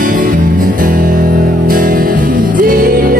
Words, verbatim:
(no speech)